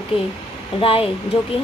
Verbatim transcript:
के राय जो कि